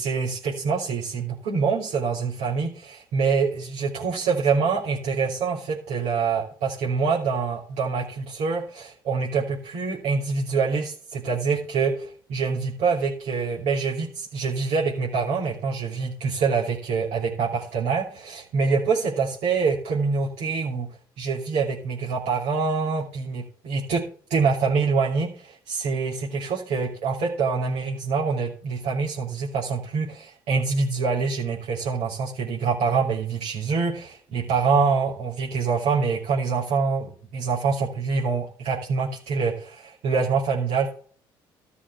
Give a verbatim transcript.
C'est effectivement, c'est c'est beaucoup de monde, ça, dans une famille. Mais je trouve ça vraiment intéressant, en fait, la... parce que moi, dans, dans ma culture, on est un peu plus individualiste, c'est-à-dire que je ne vis pas avec... euh, ben, je vis, je vivais avec mes parents, maintenant je vis tout seul avec, euh, avec ma partenaire, mais il n'y a pas cet aspect euh, communauté où je vis avec mes grands-parents, puis mes, et toute ma famille éloignée. C'est, c'est quelque chose que, en fait, en Amérique du Nord, on a, les familles sont divisées de façon plus individualiste, j'ai l'impression, dans le sens que les grands-parents, ben, ils vivent chez eux, les parents, on vit avec les enfants, mais quand les enfants, les enfants sont plus vieux, ils vont rapidement quitter le, le logement familial.